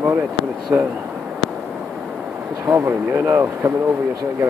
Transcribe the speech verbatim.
about it, but it's uh, it's hovering, you know, coming over you so I get